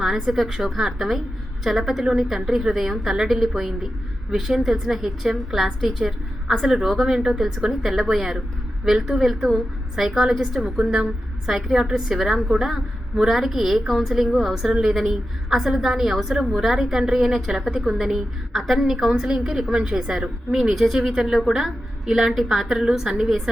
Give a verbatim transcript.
మానసిక క్షోభ అర్థమై చలపతిలోని తండ్రి హృదయం తల్లడిల్లిపోయింది. విషయం తెలిసిన హెచ్ఎం, క్లాస్ టీచర్ అసలు రోగం ఏంటో తెలుసుకుని తెల్లబోయారు. వెళ్తూ వెళ్తూ సైకాలజిస్ట్ ముకుందం, సైక్రియాట్రిస్ట్ శివరాం కూడా మురారికి ఏ కౌన్సిలింగు అవసరం లేదని, అసలు దాని అవసరం మురారి తండ్రి అయిన చలపతికి ఉందని అతన్ని కౌన్సిలింగ్కి రికమెండ్ చేశారు. మీ నిజ జీవితంలో కూడా ఇలాంటి పాత్రలు, సన్నివేశాలు